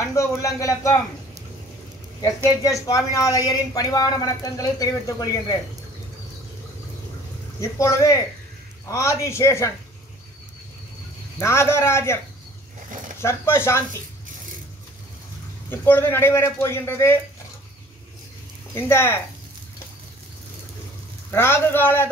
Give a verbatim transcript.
அன்பு உள்ளங்களுக்கும் எஸ்கேஜே சுவாமிநாத ஐயரின் பணிவான வணக்கங்களை தெரிவித்துக் கொள்கின்றேன். இப்பொழுது ஆதிசேஷன் நாகராஜர் சர்ப்பசாந்தி இப்பொழுது நடைபெறப் போகின்றது. இந்த ராகு கால